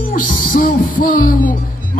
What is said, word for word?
O São Paulo.